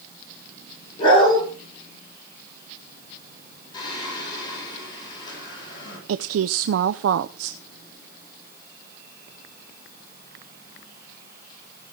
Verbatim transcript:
Excuse small faults.